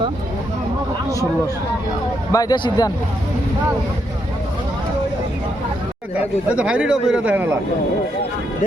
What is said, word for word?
ষোলোশো ভাই দেশি দেন ভাই